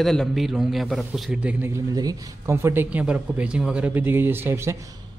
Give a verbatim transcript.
ज़्यादा लंबी लॉन्ग यहाँ पर आपको सीट देखने के लिए मिल जाएगी। कंफर्ट टेक की यहाँ पर आपको बेचिंग वगैरह भी दी गई है इस टाइप से।